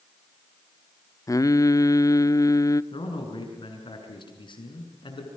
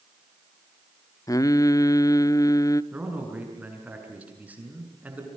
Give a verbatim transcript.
Hmm. There are no great manufacturers to be seen, and the